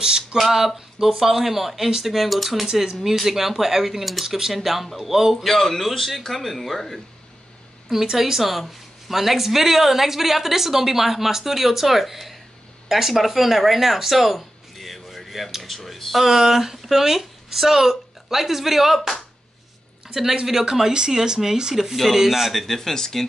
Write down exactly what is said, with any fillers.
subscribe, go follow him on Instagram, go tune into his music, man. I'll put everything in the description down below. Yo, new shit coming, word. Let me tell you something. My next video, the next video after this is gonna be my, my studio tour. Actually about to film that right now. So yeah, word, you have no choice. Uh feel me? So like this video up to the next video come out. You see us, man. You see the fittest. Yo, nah, the different skin